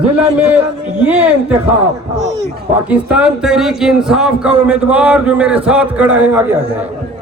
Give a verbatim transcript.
जिला में ये इंतखाब पाकिस्तान तहरीक इंसाफ का उम्मीदवार जो मेरे साथ खड़ा है आगे आ जाए।